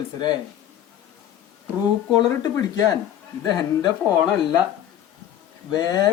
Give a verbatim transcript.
True collar ഇട്ട് പിടിക്കാൻ ഇത് എന്റെ ഫോണല്ല.